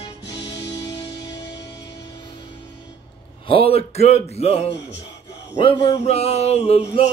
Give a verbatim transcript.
All the good love when we're all alone.